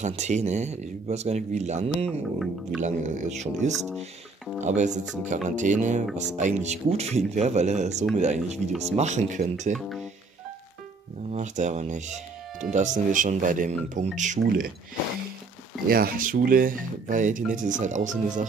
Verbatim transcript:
Quarantäne. Ich weiß gar nicht, wie lang und wie lange es schon ist. Aber er ist jetzt in Quarantäne, was eigentlich gut für ihn wäre, weil er somit eigentlich Videos machen könnte. Macht er aber nicht. Und da sind wir schon bei dem Punkt Schule. Ja, Schule bei Internet ist halt auch so eine Sache.